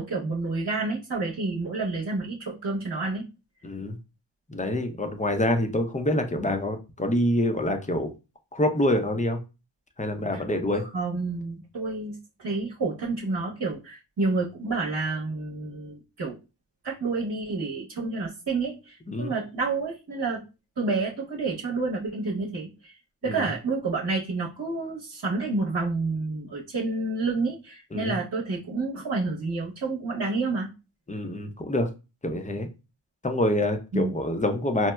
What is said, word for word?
kiểu một nồi gan ấy, sau đấy thì mỗi lần lấy ra một ít trộn cơm cho nó ăn ấy. Ừ. Đấy thì còn ngoài ra thì tôi không biết là kiểu bà có có đi gọi là kiểu crop đuôi của nó đi không, hay là bà vẫn để đuôi? Không, tôi thấy khổ thân chúng nó, kiểu nhiều người cũng bảo là ừm, kiểu cắt đuôi đi để trông cho nó xinh ấy, nhưng Ừ. mà đau ấy nên là từ bé tôi cứ để cho đuôi nó bình thường như thế. Với Ừ. cả đuôi của bọn này thì nó cứ xoắn thành một vòng ở trên lưng ấy, nên Ừ. là tôi thấy cũng không ảnh hưởng gì nhiều, trông cũng vẫn đáng yêu mà. Ừ. Ừ. Cũng được kiểu như thế. Xong rồi à, Ừ. kiểu giống của bà